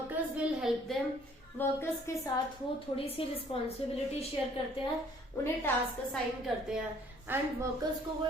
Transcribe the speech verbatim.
workers will help them, workers के साथ वो थोड़ी सी रिस्पॉन्सिबिलिटी शेयर करते हैं, उन्हें टास्क असाइन करते हैं एंड वर्कर्स को वो